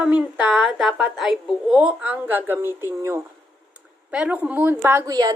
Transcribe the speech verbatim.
Paminta, dapat ay buo ang gagamitin nyo. Pero kung bago yan,